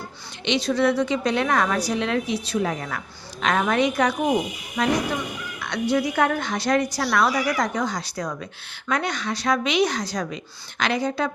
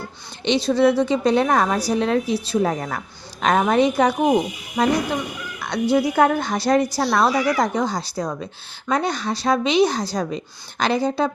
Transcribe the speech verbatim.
এই ছোটো দাদুকে পেলে না আমার ছেলের আর কিচ্ছু লাগে না। আর আমার এই কাকু মানে তো যদি কারোর হাসার ইচ্ছা নাও থাকে তাকেও হাসতে হবে, মানে হাসাবেই হাসাবে। আর এক একটা